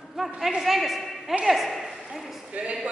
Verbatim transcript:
Come on, Angus, Angus, Angus, Angus. Good.